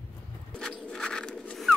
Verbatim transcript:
(no speech)